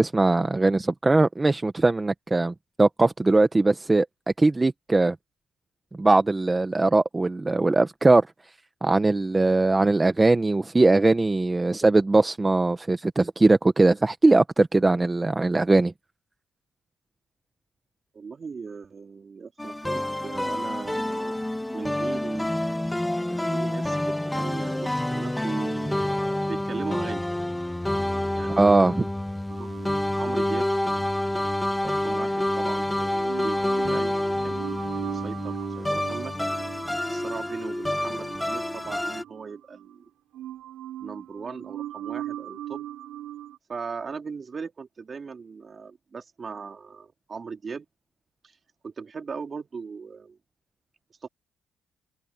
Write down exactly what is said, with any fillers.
تسمع أغاني سابقة. أنا ماشي متفاهم إنك آه، توقفت دلوقتي، بس أكيد ليك آه، بعض ال- الآراء وال- والأفكار عن ال- آه، عن الأغاني، وفي أغاني آه، سابت بصمة في في تفكيرك وكده. فاحكي لي أكتر كده عن ال- عن الأغاني. والله آه، يا أخي محمد، آه، أنا من جيل كان في ناس بتغني كانوا بي- بيتكلموا أغاني. يعني آه عمرو دياب رقم واحد طبعا في الجيل بتاعي، كان مسيطر سيطرة تامة. الصراع بينه وبين محمد منير طبعا مين هو يبقى النمبر وان أو رقم واحد أو التوب. فأنا بالنسبة لي كنت دايما آه، بسمع عمرو دياب. كنت بحب أوي برضو آه، مصطفى